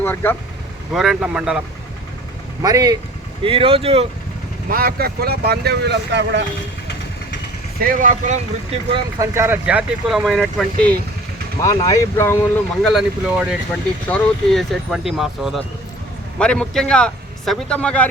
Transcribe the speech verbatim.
వర్గం గోరెంట్ల మండలం. మరి ఈరోజు మా యొక్క కుల బాంధవ్యులంతా కూడా సేవా కులం, వృత్తి కులం, సంచార జాతి కులమైనటువంటి మా నాయి బ్రాహ్మణులు మంగళని పిలువబడేటువంటి చొరవ చేసేటువంటి మా సోదరులు. మరి ముఖ్యంగా సబితమ్మ గారి